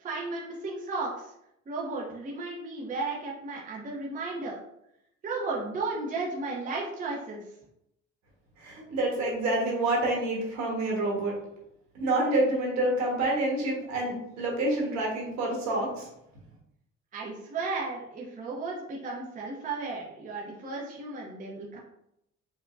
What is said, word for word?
Find my missing socks. Robot, remind me where I kept my other reminder. Robot, don't judge my life choices. That's exactly what I need from a robot. Non judgmental companionship and location tracking for socks. I swear, if robots become self aware, you are the first human they will come.